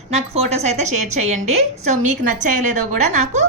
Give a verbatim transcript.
నాకు ఫొటోస్ అయితే షేర్ చేయండి. సో మీకు నచ్చాయో లేదో కూడా నాకు